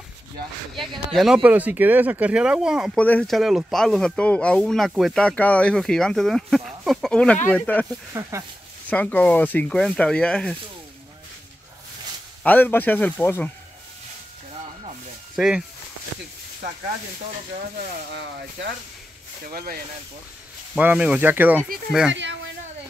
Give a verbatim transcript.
Ya, ya no, pero si quieres acarrear agua, puedes echarle a los palos, a todo, a una cubetada cada de esos gigantes, ¿no? Una cubetada. Son como cincuenta viajes. Ah, desvaciarse el pozo. No, hombre. Sí. Es que sacas y en todo lo que vas a, a echar, se vuelve a llenar el pozo. Bueno amigos, ya quedó. Vean.